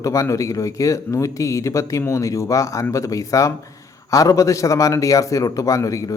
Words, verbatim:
ഒട്ടുപാൻ ഒരു കിലോയ്ക്ക് നൂറ്റി ഇരുപത്തി മൂന്ന് രൂപ അൻപത് പൈസ. അറുപത് ശതമാനം ഡി ആർ സിയിൽ ഒട്ടുപാൻ ഒരു കിലോ